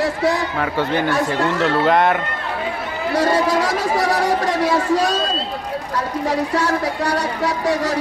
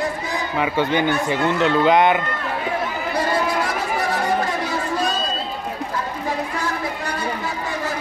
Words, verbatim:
Marcos viene en segundo lugar. Le regalamos toda la premiación al finalizar de cada categoría.